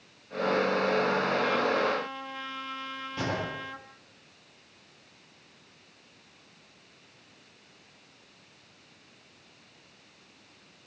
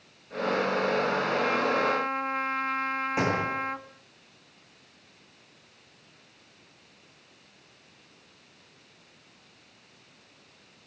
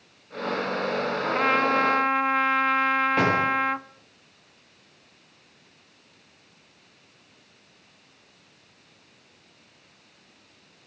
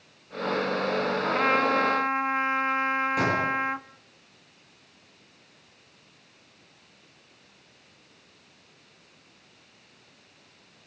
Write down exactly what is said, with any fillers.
(no speech)